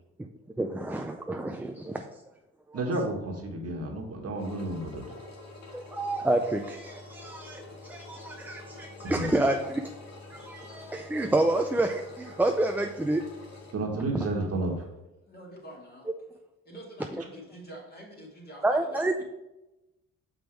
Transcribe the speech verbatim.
Na já vou conseguir guerra, não vou dar uma mão. Hat-trick. Hat-trick. Oh, what's the what's the effect today? So not today, said it all up. No, you don't know. You know, so that you ginger, I think you ginger.